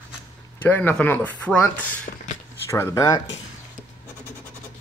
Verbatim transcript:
Okay, nothing on the front. Let's try the back.